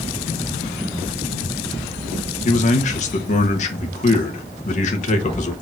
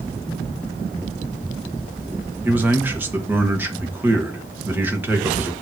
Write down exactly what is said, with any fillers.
He was anxious that Bernard should be cleared, that he should take up his